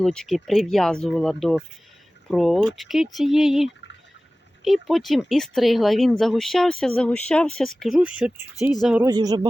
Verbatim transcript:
Гілочки прив'язувала до проволочки цієї і потім і стригла. Він загущався, загущався. Скажу, що в цій загорозі вже багато.